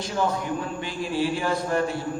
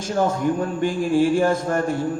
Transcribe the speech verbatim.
of human being in areas where the human